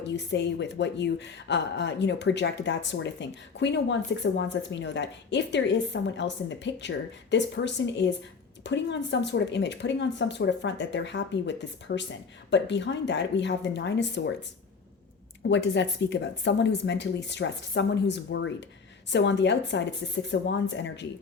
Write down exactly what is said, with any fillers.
you say, with what you, uh, uh, you know, project, that sort of thing. Queen of Wands, Six of Wands lets me know that if there is someone else in the picture, this person is putting on some sort of image, putting on some sort of front that they're happy with this person. But behind that, we have the Nine of Swords. What does that speak about? Someone who's mentally stressed, someone who's worried. So on the outside, it's the Six of Wands energy.